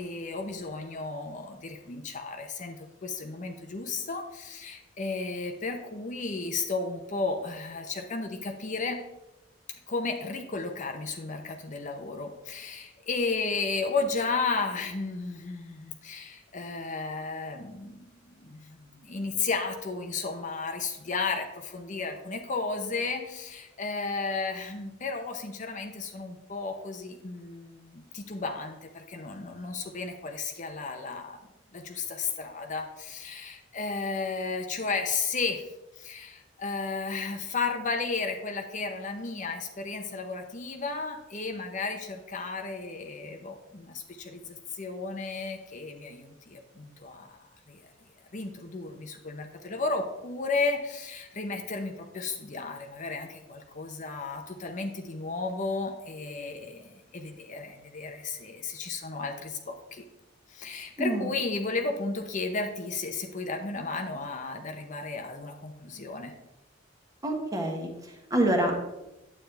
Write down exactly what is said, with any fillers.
e ho bisogno di ricominciare. Sento che questo è il momento giusto, ehm, per cui sto un po', ehm, cercando di capire come ricollocarmi sul mercato del lavoro. E ho già, mhmm, ehm, iniziato insomma a ristudiare, approfondire alcune cose, ehm, però sinceramente sono un po' così, mhmm, titubante perché non non non so bene quale sia la la la giusta strada. Ehm, cioè se, ehm, far valere quella che era la mia esperienza lavorativa e magari cercare, boh, una specializzazione che mi aiuti appunto a ri ri reintrodurmi su quel mercato di lavoro, oppure rimettermi proprio a studiare, magari anche qualcosa totalmente di nuovo e e vedere vedere se se ci sono altri sbocchi. Per Mh. cui volevo appunto chiederti se se puoi darmi una mano ad arrivare ad una conclusione. Okay. Allora